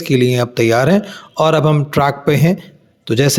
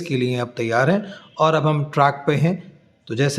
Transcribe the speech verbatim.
के लिए अब तैयार हैं और अब हम ट्रैक पे हैं। तो जैसा